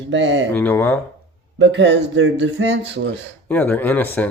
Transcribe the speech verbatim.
bad. You know why? Because they're defenseless. Yeah, they're innocent.